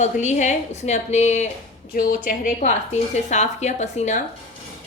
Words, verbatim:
पगली है, उसने अपने जो चेहरे को आस्तीन से साफ़ किया पसीना